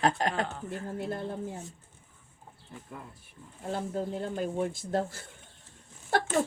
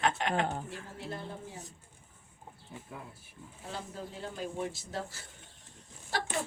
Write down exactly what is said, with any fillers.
Oh, hindi man nila alam yan. My gosh. Alam daw nila may words daw.